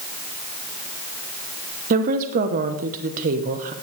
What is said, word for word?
Temperance brought Arthur to the table